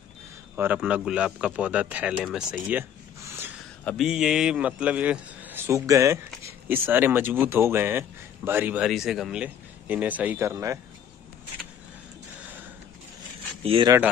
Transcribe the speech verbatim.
और अपना गुलाब का पौधा थैले में सही है। अभी ये मतलब ये सूख गए हैं, ये सारे मजबूत हो गए हैं, भारी भारी से गमले, इन्हें सही करना है। ये रहा